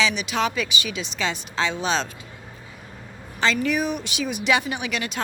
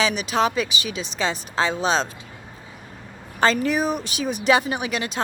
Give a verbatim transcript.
and the topics she discussed I loved. I knew she was definitely going to talk